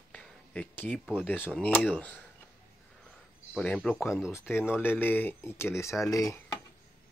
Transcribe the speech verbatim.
equipos de sonidos. Por ejemplo, cuando usted no le lee y que le sale